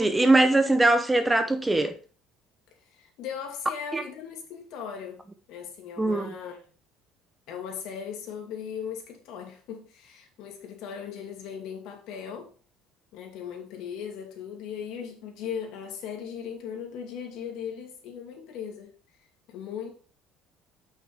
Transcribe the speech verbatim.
E, mas assim, The Office retrata o quê? The Office é a vida no escritório. É assim, é Hum, uma, é uma série sobre um escritório. Um escritório onde eles vendem papel, né? Tem uma empresa, tudo, e aí o, o dia, a série gira em torno do dia a dia deles em uma empresa. É muito